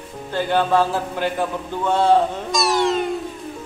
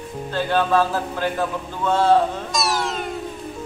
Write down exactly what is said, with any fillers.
Tega banget mereka berdua.